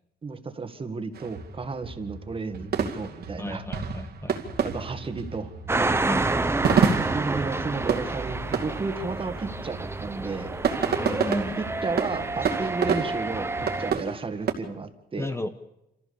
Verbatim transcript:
もうひたすら素振りと下半身のトレーニングとみたいな、はいはいはいはい、あと走りと僕たまたまピッチャーだったんで、ピッチャーがバッティング練習のピッチャーをやらされるっていうのがあって、なるほど。